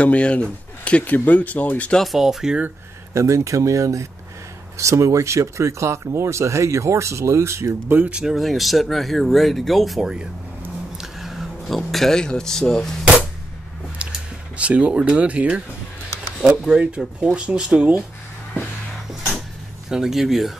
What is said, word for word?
come in and kick your boots and all your stuff off here, and then come in. Somebody wakes you up at three o'clock in the morning and says, hey, your horse is loose, your boots and everything is sitting right here ready to go for you. Okay, let's uh, see what we're doing here. Upgrade to our porcelain stool. Kind of give you